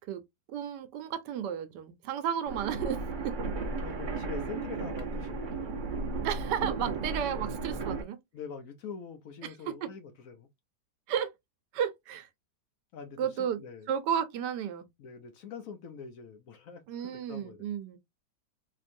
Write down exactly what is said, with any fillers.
그 꿈 꿈 같은 거예요 좀. 상상으로만 하는. 아 그럼 집에 샌드백 하나 놔두시고 막 때려요? 막 스트레스 받으면? 네 막 유튜브 보시면서 하시는 거 어떠세요? 아 근데 또 친 그것도 네. 좋을 것 같긴 하네요. 네 근데 층간소음 때문에 이제 뭘 할 할 것도 없고 음 그러더라고요 네. 음.